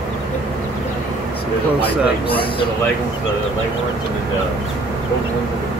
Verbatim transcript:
Some close-ups. The leg ones, the leg ones, and then the those ones.